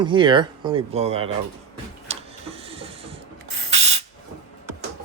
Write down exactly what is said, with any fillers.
Here, let me blow that out.